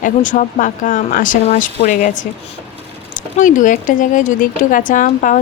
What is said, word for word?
এখন সব পাকা আম, আষাঢ় মাস পড়ে গেছে। ওই দু একটা জায়গায় যদি একটু কাঁচা আম পাওয়া